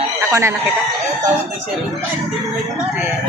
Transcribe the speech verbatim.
Ako na nakita. Ayan.